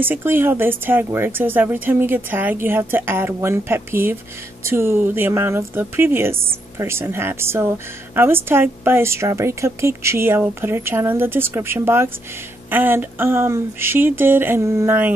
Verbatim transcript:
Basically how this tag works is every time you get tagged, you have to add one pet peeve to the amount of the previous person had. So I was tagged by Strawberry Cupcake Chi. I will put her channel in the description box, and um she did a nine